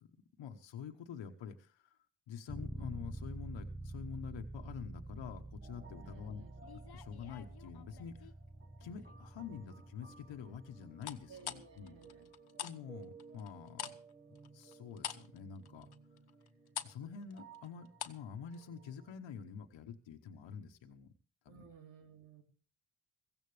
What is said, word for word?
まあ、そういうことでやっぱり、実際もあの、そういう問題そういう問題がいっぱいあるんだから、こっちだって疑わなくてしょうがないっていうのは別に、決め犯人だと決めつけてるわけじゃないですけれども、でも、まあ、そうですよね、なんか、その辺のあままあ、あまりその気づかれないようにうまくやるっていう手もあるんですけども、多う分。ーん。